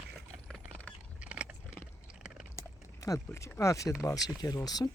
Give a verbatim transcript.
Hadi bakayım. Afiyet bal şeker olsun.